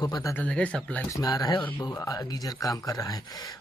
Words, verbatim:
आपको पता चल जाएगा सप्लाई उसमें आ रहा है और गीजर काम कर रहा है।